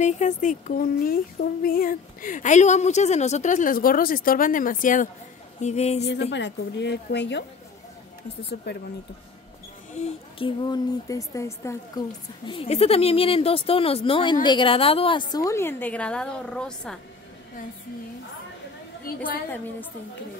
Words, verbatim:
Hijas de conejo, vean. Ahí luego a muchas de nosotras los gorros estorban demasiado. Y de este. Y eso para cubrir el cuello. Esto es súper bonito. Qué bonita está esta cosa. Está esta también viene en dos tonos, ¿no? Ajá. En degradado azul y en degradado rosa. Así es. Igual. Esta también está increíble.